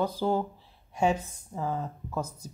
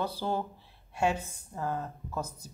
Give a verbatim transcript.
also helps uh, constipation.